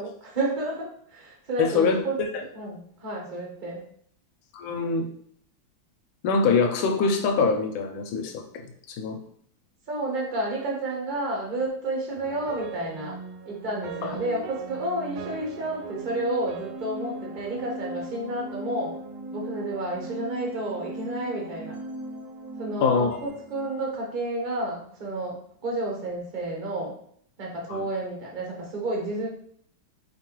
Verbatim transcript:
それえ、それって、うん、はい、それって。くん、なんか約束したからみたいなやつでしたっけ？違う。そう、なんか、リカちゃんがずっと一緒だよ、みたいな言ったんですよ。で、おこつくん、お一緒一緒ってそれをずっと思ってて、リカちゃんが死んだ後も、僕らでは一緒じゃないといけないみたいな。その、おこつくんの家系が、その、五条先生の、なんか、遠縁みたいな、なんかすごい呪術